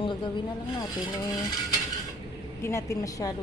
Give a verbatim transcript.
Ang gagawin na lang natin eh, hindi natin masyado